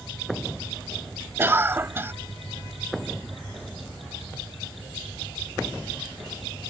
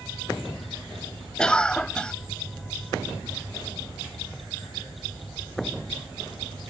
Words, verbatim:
(no speech)